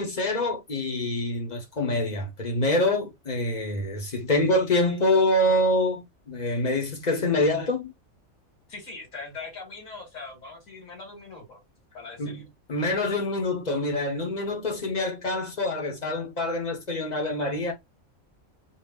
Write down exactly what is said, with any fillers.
sincero y no es comedia. Primero, eh, si tengo tiempo, eh, ¿me dices que es inmediato? Sí, sí, está, está de camino, o sea, vamos a seguir menos de un minuto para decidir. Menos de un minuto, mira, en un minuto sí me alcanzo a rezar un Padre Nuestro y una Ave María.